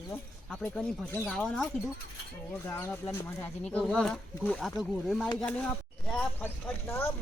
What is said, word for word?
આપણે કની ભજન ગાવાનું આવ કીધું ઓ ગાવાનો પેલા મન રાજી ની કહું આપણે ઘોડે મારી ગાલે ફટફટ ના